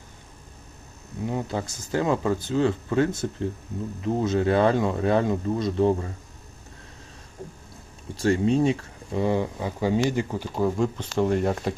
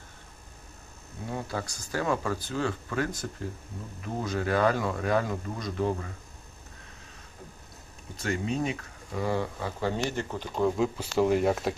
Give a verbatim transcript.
Ну так, система працює, в принципі, ну, дуже, реально, реально дуже добре. Оцей мінік Аквамедику такий випустили як такий